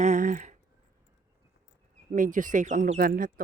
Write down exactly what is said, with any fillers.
Uh, medyo safe ang lugar na to.